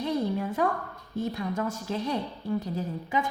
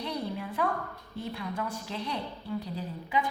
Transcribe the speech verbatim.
해이면서 이 방정식의 해인 개념이니까